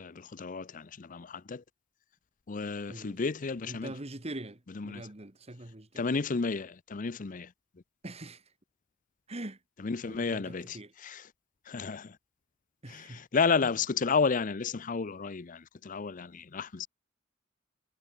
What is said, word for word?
بالخضروات يعني عشان ابقى محدد. وفي البيت هي انت البشاميل فيجيتيريان بدون منازع. بجد، انت شكلك فيجيتيريان. ثمانين بالمية ثمانين بالمية ثمانين بالمية فايتك نباتي. كتير. لا لا لا بس كنت في الاول يعني لسه محول قريب يعني كنت الاول يعني لحم